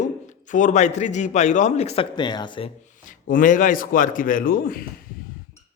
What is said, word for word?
Four by three G पाई रो हम लिख सकते हैं यहाँ से। ओमेगा स्क्वायर की वैल्यू